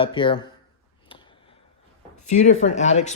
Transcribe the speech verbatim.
up here. A few different attic